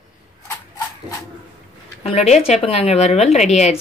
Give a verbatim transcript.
நம்மளுடைய சேப்பங்கிழங்கு வறுவல் ரெடி ஆயிடுச்சு.